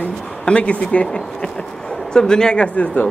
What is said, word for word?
हमें किसी के सब दुनिया के अस्तित्व